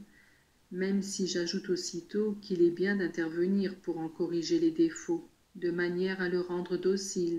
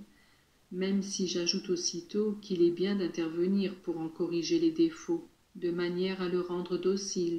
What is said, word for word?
même si j'ajoute aussitôt qu'il est bien d'intervenir pour en corriger les défauts, de manière à le rendre docile.